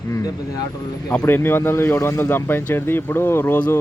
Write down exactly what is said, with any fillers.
అప్పుడు ఎన్ని వందలు ఏడు వందలు సంపాదించేది ఇప్పుడు రోజు